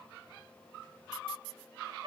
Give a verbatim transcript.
(no speech)